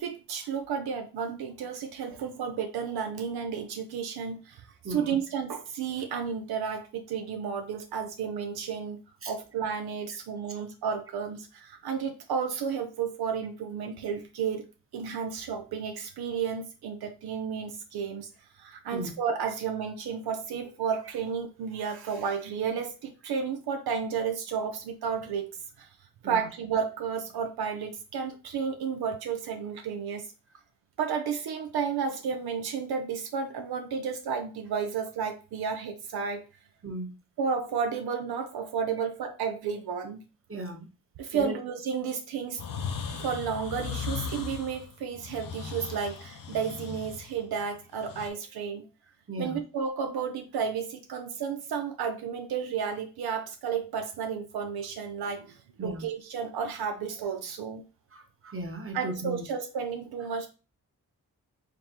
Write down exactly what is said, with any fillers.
which look at the advantages. It helpful for better learning and education. Mhm. Students can see and interact with three D models as we mentioned of planets, hormones, organs, and it's also helpful for improvement healthcare, enhanced shopping experience, entertainment, games, and Mhm. for as you mentioned for safe work training, we are provide realistic training for dangerous jobs without risks. Mhm. Factory workers or pilots can train in virtual simultaneous. But at the same time, as we have mentioned, the disadvantages like devices like V R headset Mhm. for affordable, not affordable for everyone. Yeah. If you're Even. using these things for longer issues, it we may face health issues like dizziness, headaches, or eye strain. When Yeah. we talk about the privacy concerns, some augmented reality apps collect personal information like Yeah. location or habits also, Yeah. I and totally. social spending too much